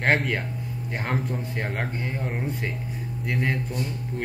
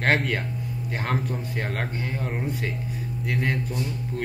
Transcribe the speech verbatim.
कह दिया कि हम तुमसे अलग हैं और उनसे जिन्हें तुम